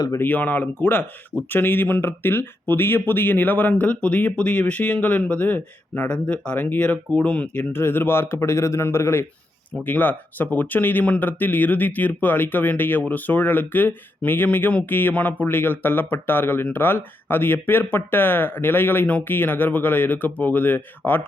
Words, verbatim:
வெளியானாலும் கூட உச்சநீதிமன்றத்தில் புதிய புதிய நிலவரங்கள், புதிய புதிய விஷயங்கள் என்பது நடந்து அரங்கேறக்கூடும் என்று எதிர்பார்க்கப்படுகிறது நண்பர்களே. ஓகேங்களா. ஸோ அப்போ உச்ச நீதிமன்றத்தில் இறுதி தீர்ப்பு அளிக்க வேண்டிய ஒரு சூழலுக்கு மிக மிக முக்கியமான புள்ளிகள் தள்ளப்பட்டார்கள் என்றால் அது எப்பேற்பட்ட நிலைகளை நோக்கி நகர்வுகளை எடுக்கப் போகுது,